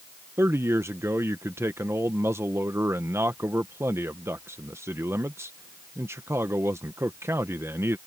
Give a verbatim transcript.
Thirty years ago, you could take an old muzzleloader and knock over plenty of ducks in the city limits, and Chicago wasn't Cook County then either.